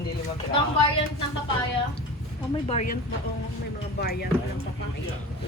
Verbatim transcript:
Hindi limang gramo. Ang variant ng papaya. Oh, may variant ba? Oh, may mga variant ng papaya.